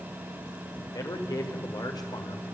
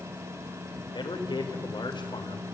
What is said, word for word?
Edward gave him a large farm.